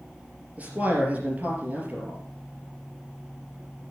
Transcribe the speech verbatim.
The squire has been talking after all.